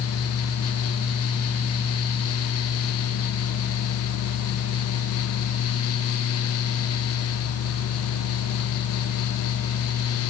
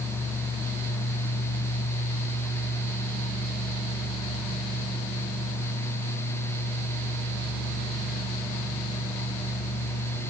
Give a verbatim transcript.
(no speech)